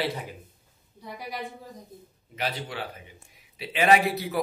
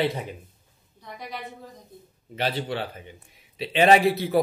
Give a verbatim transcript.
থাকেন? ঢাকা গাজীপুরে থাকি। গাজীপুরে থাকেন। তো এর আগে কি